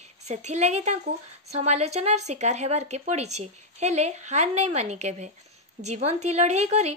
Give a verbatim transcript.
सेथि लगी तांकु समालोचनार शिकार हेबार के पड़ी हेले हार नहीं मानी केभे जीवन थी लड़ाई करी